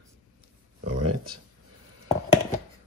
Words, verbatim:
All right.